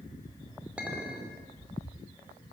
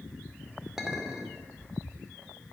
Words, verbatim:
(no speech)